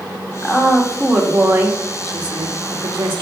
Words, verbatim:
Ah, poor boy, she said, with a gesture.